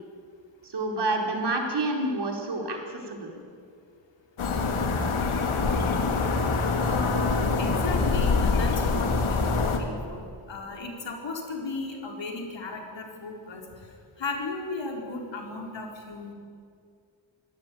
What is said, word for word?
So, but the Martian was so accessible. Exactly, that's what we feel. Uh, it's supposed to be a very character focus. Have you a good amount of you